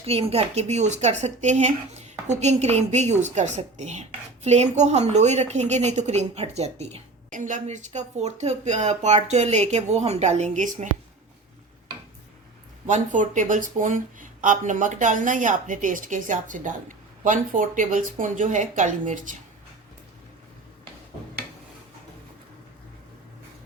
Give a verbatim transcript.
Cream घर की भी यूज़ कर सकते हैं, कुकिंग क्रीम भी यूज़ कर सकते हैं। फ्लेम को हम लो ही रखेंगे, नहीं तो क्रीम फट जाती है। शिमला मिर्च का फोर्थ पार्ट जो लेके वो हम डालेंगे इसमें। वन फोर्थ टेबल स्पून आप नमक डालना या अपने टेस्ट के हिसाब से डालना। वन फोर्थ टेबल स्पून जो है काली मिर्च,